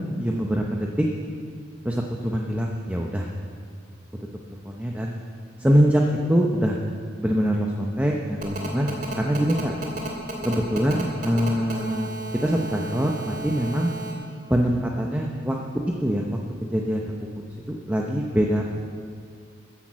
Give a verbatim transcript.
diam beberapa detik, terus aku cuma bilang ya udah, aku tutup teleponnya. Dan semenjak itu udah benar-benar lost contact, nggak hubungan. Karena gini Kak, kebetulan eh, kita satu kantor, tapi memang penempatannya waktu itu ya, waktu kejadian aku putus itu lagi beda